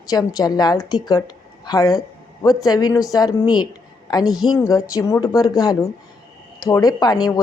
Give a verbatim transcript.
चमचा लाल तिखट, हळद व चवीनुसार मीठ आणि हिंग चिमूटभर घालून थोडे पाणी व